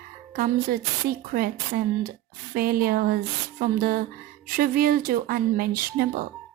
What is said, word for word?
comes with secrets and failures from the trivial to unmentionable.